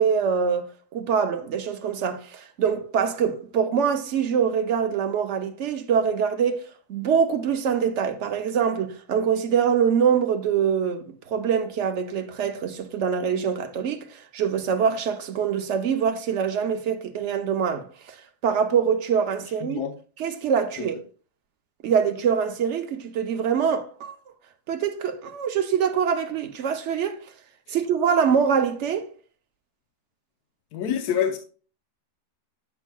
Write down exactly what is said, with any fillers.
heu, coupable, des choses comme ça. Donc parce que pour moi, si je regarde la moralité, je dois regarder beaucoup plus en détail. Par exemple, en considérant le nombre de problèmes qu'il y a avec les prêtres, surtout dans la religion catholique, je veux savoir chaque seconde de sa vie, voir s'il a jamais fait rien de mal. Par rapport au tueur en série, Bon. qu'est-ce qu'il a tué? Il y a des tueurs en série que tu te dis vraiment, peut-être que hum, je suis d'accord avec lui. Tu vois ce que je veux dire? Si tu vois la moralité, Oui, c'est vrai.